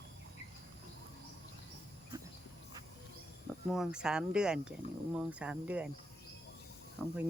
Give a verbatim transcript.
มะม่วงสามเดือนจ้ะนี่มะม่วงสามเดือนของพ่อ